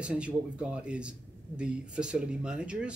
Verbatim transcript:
Essentially what we've got is the facility managers